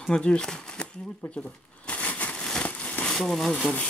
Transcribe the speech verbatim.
Надеюсь, на каких-нибудь пакетах. Что у нас дальше?